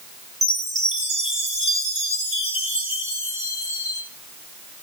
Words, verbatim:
(no speech)